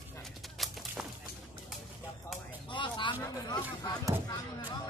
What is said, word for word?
อ๋อสามแล้วเลยเนาะสามสามเลยเนาะ